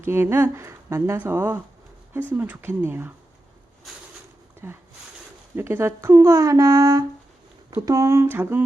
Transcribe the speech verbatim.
기에는 만나서 했으면 좋겠네요. 자, 이렇게 해서 큰 거 하나, 보통 작은